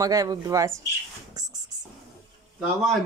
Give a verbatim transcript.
Помогай выбивать. Давай.